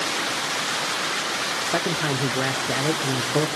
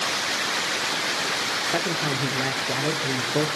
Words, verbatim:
Second time he grasped at it, and both